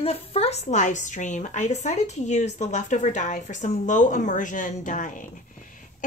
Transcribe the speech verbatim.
In the first live stream, I decided to use the leftover dye for some low immersion dyeing.